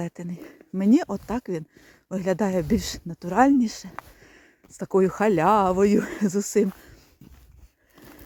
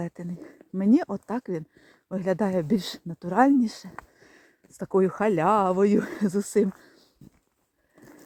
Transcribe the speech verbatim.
Мені отак він виглядає більш натуральніше, з такою халявою, з усім.